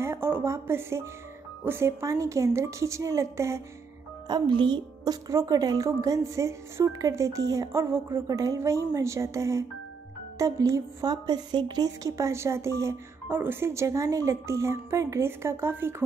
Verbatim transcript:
है और वापस से उसे पानी के अंदर खींचने लगता है। अब ली उस क्रोकोडाइल को गन से शूट कर देती है और वो क्रोकोडाइल वहीं मर जाता है। तब ली वापस से ग्रेस के पास जाती है और उसे जगाने लगती है, पर ग्रेस का काफ़ी खून